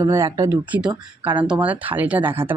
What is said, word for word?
তোমরা একটা দুঃখিত, কারণ তোমাদের থালিটা দেখাতে